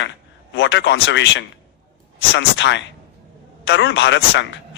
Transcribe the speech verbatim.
water conservation संस्थाएं, तरुण भारत संघ,